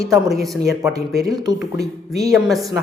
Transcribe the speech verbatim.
கீதா முருகேசன் ஏற்பாட்டின் பேரில் Thoothukudi V M S